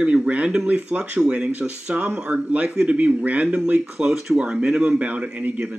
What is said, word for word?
going to be randomly fluctuating, so some are likely to be randomly close to our minimum bound at any given